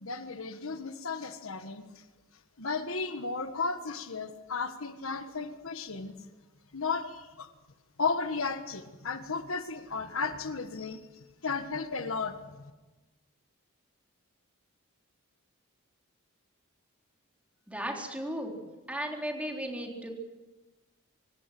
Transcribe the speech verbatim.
Then we reduce misunderstandings by being more conscientious, asking clarifying questions, not overreacting, and focusing on actual listening can help a lot. That's true. And maybe we need to